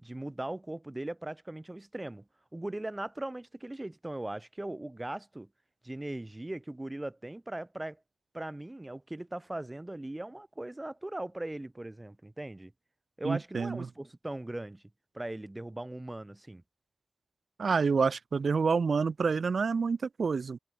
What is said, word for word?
de mudar o corpo dele é praticamente ao extremo. O gorila é naturalmente daquele jeito. Então eu acho que o, o gasto de energia que o gorila tem, pra, pra, pra mim, é o que ele tá fazendo ali é uma coisa natural pra ele, por exemplo, entende? Eu acho que não é um Entendo. esforço tão grande pra ele derrubar um humano assim. Ah, eu acho que para derrubar o humano para ele não é muita coisa.